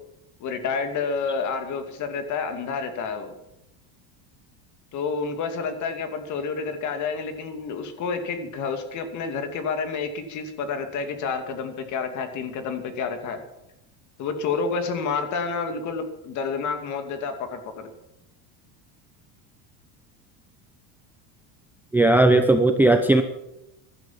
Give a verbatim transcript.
वो retired army officer रहता है, अंधा रहता है वो। तो उनको ऐसा लगता है कि अपन चोरी वोरी करके आ जाएंगे, लेकिन उसको एक एक घर, उसके अपने घर के बारे में एक एक चीज पता रहता है कि चार कदम पे क्या रखा है, तीन कदम पे क्या रखा है। तो वो चोरों को ऐसे मारता है ना, बिल्कुल दर्दनाक मौत देता है पकड़ पकड़ के। यार ये तो बहुत ही अच्छी